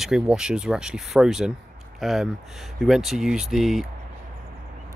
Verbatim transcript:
screen washers were actually frozen. Um, we went to use the